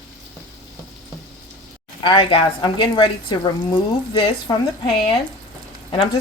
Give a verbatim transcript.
Alright guys, I'm getting ready to remove this from the pan. And I'm just